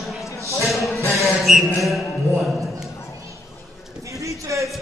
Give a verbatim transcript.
Second pass, one.